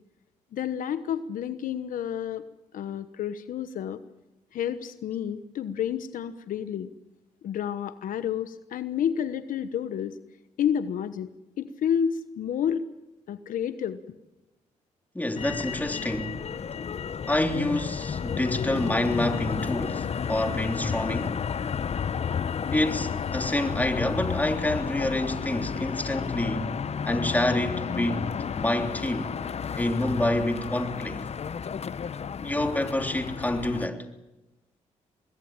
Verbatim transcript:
The lack of blinking uh, uh, cursor helps me to brainstorm freely, draw arrows, and make a little doodles in the margin. It feels more uh, creative. Yes, that's interesting. I use digital mind mapping tools for brainstorming. It's the same idea, but I can rearrange things instantly and share it with my team in Mumbai with one click. Your paper sheet can't do that.